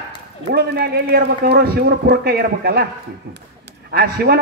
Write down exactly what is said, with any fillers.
ಉಳಿದ ಮ್ಯಾಗ ಎಲ್ಲಿ ಇರ್ಬೇಕವ್ರು ಶಿವನ ಪುರಕ್ಕೆ ಇರ್ಬೇಕಲ್ಲ. ಆ ಶಿವನ